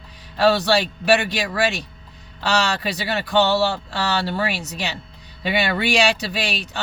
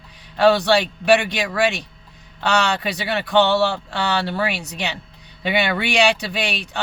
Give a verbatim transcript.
I was like, better get ready, because uh, they're going to call up uh, the Marines again. They're going to reactivate